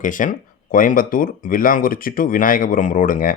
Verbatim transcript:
Location Coimbatore வில்லாங்குறிச்சி to Vinayagapuram ரோடுங்க.